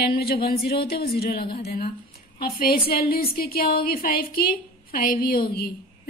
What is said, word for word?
N में जो one zero होते हैं वो जीरो लगा देना। अब फेस वैल्यू इसकी क्या होगी, फाइव की फाइव ही होगी